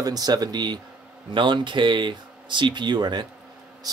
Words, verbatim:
seven seventy non-K C P U in it.